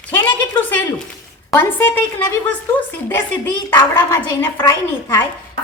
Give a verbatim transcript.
છે ને કેટલું સહેલું. બનશે કંઈક નવી વસ્તુ, સીધે સીધી તાવડામાં જઈને ફ્રાય નહીં થાય.